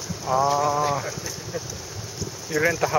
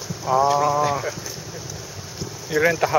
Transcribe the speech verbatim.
Ah, you rent a house.